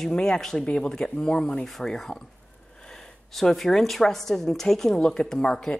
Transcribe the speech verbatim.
you may actually be able to get more money for your home. So if you're interested in taking a look at the market